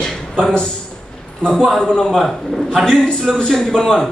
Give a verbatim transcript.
Panas nakuha ko nang ba hadin isla Christian kibanuan